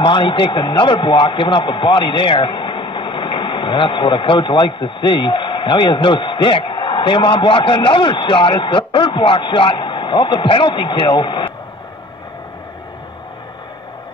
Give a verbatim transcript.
He takes another block, giving up the body there. That's what a coach likes to see. Now he has no stick. Taman blocks another shot. His third block shot off the penalty kill.